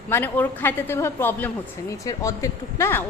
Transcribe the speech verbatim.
মানে ওর খাইতে তো এভাবে প্রবলেম হচ্ছে, নিচের অর্ধেক টুকরা